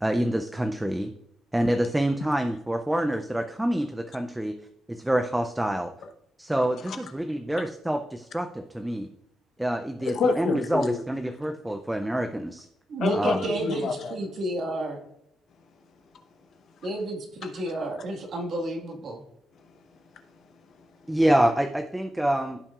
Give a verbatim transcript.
uh, in this country. And at the same time, for foreigners that are coming into the country, it's very hostile. So this is really very self-destructive to me. Uh, the, the end result is going to be hurtful for Americans. Look um, at David's P T R. David's P T R is unbelievable. Yeah, I, I think um,